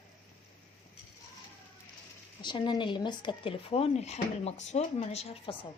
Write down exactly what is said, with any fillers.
عشان انا اللي ماسكه التليفون الحامل مكسور مانيش عارفه اصور.